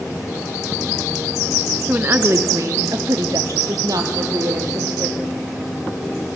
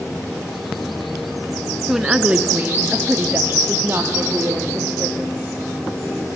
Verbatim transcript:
To an ugly queen, a pretty duchess is not what we are interested in.